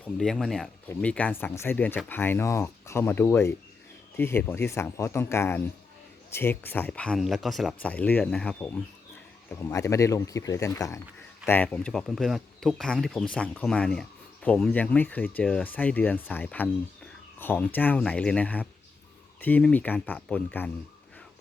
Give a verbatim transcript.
ผมเลี้ยงมาเนี่ยผมมีการสั่งไส้เดือนจากภายนอกเข้ามาด้วยที่เหตุผลที่สั่งเพราะต้องการเช็คสายพันธุ์แล้วก็สลับสายเลือดนะครับผมแต่ผมอาจจะไม่ได้ลงคลิปหรือต่างๆแต่ผมจะบอกเพื่อนๆว่าทุกครั้งที่ผมสั่งเข้ามาเนี่ยผมยังไม่เคยเจอไส้เดือนสายพันธุ์ของเจ้าไหนเลยนะครับที่ไม่มีการปะปนกัน